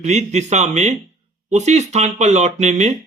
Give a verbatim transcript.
विपरीत दिशा में उसी स्थान पर लौटने में